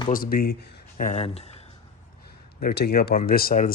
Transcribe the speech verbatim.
supposed to be, and they're taking up on this side of the